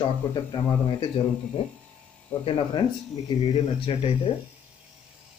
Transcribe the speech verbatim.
Shock కొట్టే ప్రమాదం అయితే జరుగుతుంది. ఓకేనా ఫ్రెండ్స్, మీకు ఈ వీడియో నచ్చినట్టయితే